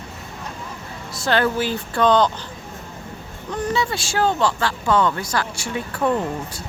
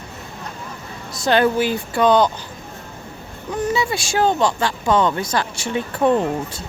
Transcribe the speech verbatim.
So we've got, I'm never sure what that bar is actually called.